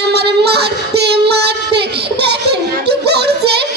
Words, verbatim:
আমারে মারতে মারতে দেখেন কি করছে।